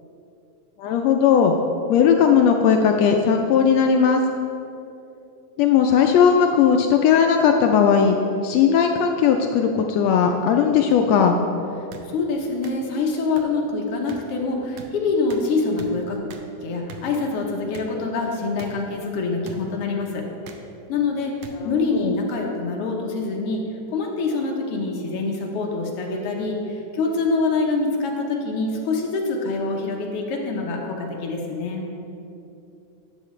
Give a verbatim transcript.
なるほど。ウェルカムの声かけ、参考になります。でも最初はうまく打ち解けられなかった場合、信頼関係を作るコツはあるんでしょうか？そうですね。最初はうまくいかなくても、日々の小さな声かけや挨拶を続けることが信頼関係づくりの基本となります。なので、無理に仲良くなろうとせずに、困っていそうな時に自然にサポートをしてあげたり、共通の話題が見つかった時に少しずつ会話を広げていくっていうのが効果的ですね。